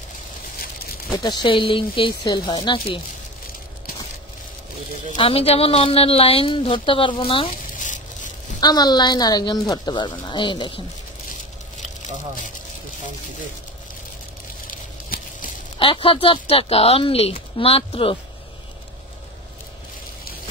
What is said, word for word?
এটা সেই লিংকেই সেল হয় নাকি? আমি যেমন অন্যের লাইন ধরতে পারবো না, আমার লাইন আরেকজন ধরতে পারবে না। এই দেখেন এক হাজার টাকা অনলি মাত্র।